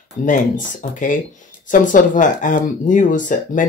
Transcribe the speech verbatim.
men's, okay? Some sort of a um, news, men